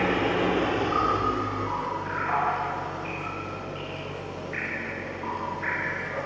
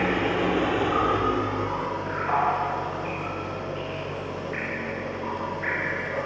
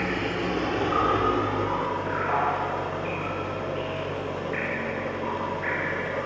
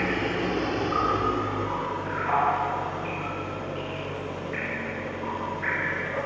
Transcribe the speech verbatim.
(no speech)